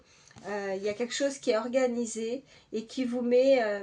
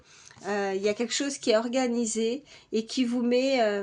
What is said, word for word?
Euh, il y a quelque chose qui est organisé et qui vous met... Euh,